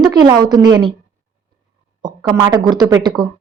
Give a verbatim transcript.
ఎందుకు ఇలా అవుతుంది అని. ఒక్క మాట గుర్తుపెట్టుకో,